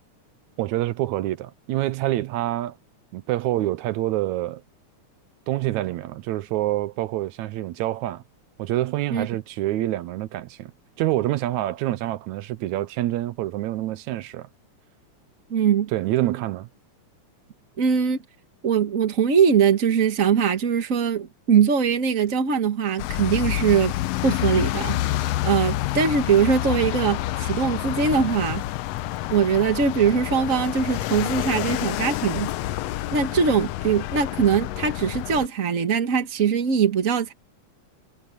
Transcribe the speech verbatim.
我觉得是不合理的，因为彩礼它背后有太多的东西在里面了，就是说，包括像是一种交换，我觉得婚姻还是嗯取决于两个人的感情。就是我这么想法，这种想法可能是比较天真，或者说没有那么现实。嗯。对，你怎么看呢？嗯，我我同意你的就是想法，就是说你作为那个交换的话，肯定是不合理的。呃，但是比如说作为一个启动资金的话，我觉得就是比如说双方就是投资一下这个小家庭，那这种比那可能它只是教彩礼，但它其实意义不教彩。